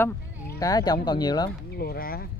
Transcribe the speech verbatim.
Cá trong còn nhiều lắm. Lùa ra.